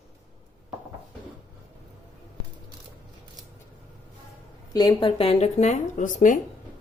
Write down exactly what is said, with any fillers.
flame पर pan रखना है, उसमें